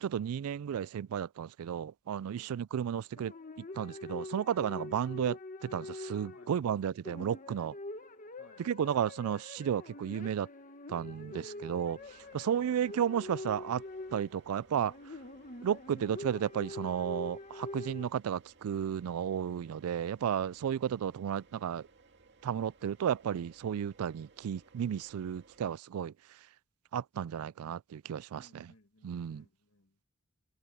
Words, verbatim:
ちょっとにねんぐらい先輩だったんですけど、あの、一緒に車乗せてくれ、行ったんですけど、その方がなんかバンドやってたんですよ。すっごいバンドやってて、もうロックの。で、結構なんかその市では結構有名だったんですけど、そういう影響もしかしたらあったりとか、やっぱ、ロックってどっちかというとやっぱりその白人の方が聞くのが多いので、やっぱそういう方と友達、なんか、たむろってると、やっぱりそういう歌に聞耳する機会はすごいあったんじゃないかなっていう気はしますね。うん。